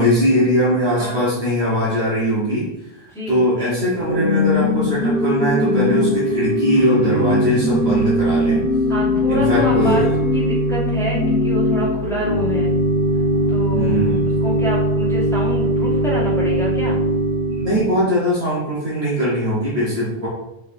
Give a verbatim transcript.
इसी एरिया में आसपास कहीं आवाज आ रही होगी। तो जी। ऐसे कमरे में अगर आपको सेटअप करना है तो पहले उसके खिड़की और दरवाजे सब बंद करा लें। हाँ, थोड़ा सा इनफैक्ट आवाज की दिक्कत है क्योंकि वो थोड़ा खुला रूम है। तो उसको क्या मुझे साउंड प्रूफ कराना पड़ेगा क्या? नहीं, बहुत ज्यादा साउंड प्रूफिंग नहीं करनी होगी, बेसिक